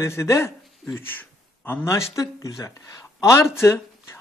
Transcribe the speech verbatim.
de üç. Anlaştık. Güzel. Artı